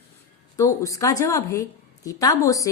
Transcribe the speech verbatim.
तो उसका जवाब है किताबों से